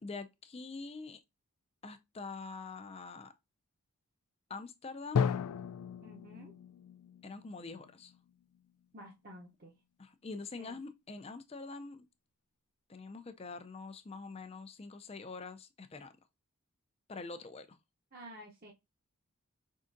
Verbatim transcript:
de aquí hasta Ámsterdam uh-huh. eran como diez horas. Bastante. Y entonces sí. en Ámsterdam teníamos que quedarnos más o menos cinco o seis horas esperando para el otro vuelo. Ay, sí.